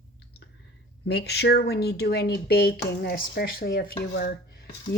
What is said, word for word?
Make sure when you do any baking, especially if you are